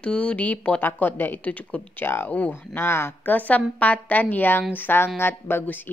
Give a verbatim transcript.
itu di Port Harcourt dan itu cukup jauh. Nah, kesempatan yang sangat bagus